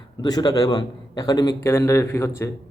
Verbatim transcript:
দুশো টাকা এবং একাডেমিক ক্যালেন্ডারের ফি হচ্ছে